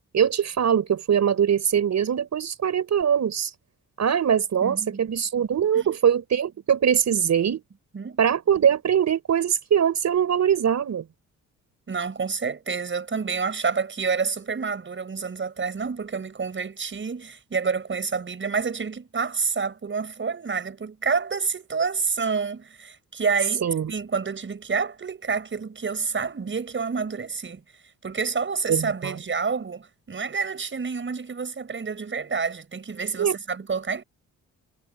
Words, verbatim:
Eu te falo que eu fui amadurecer mesmo depois dos quarenta anos. Ai, mas nossa, que Uhum. absurdo. Não, foi o tempo que eu precisei Hum. para poder aprender coisas que antes eu não valorizava. Não, com certeza. Eu também, eu achava que eu era super madura alguns anos atrás, não, porque eu me converti e agora eu conheço a Bíblia, mas eu tive que passar por uma fornalha, por cada situação, que aí Sim, sim, quando eu tive que aplicar aquilo que eu sabia que eu amadureci. Porque só você saber exato. de algo não é garantia nenhuma de que você aprendeu de verdade. Tem que ver se você sabe colocar em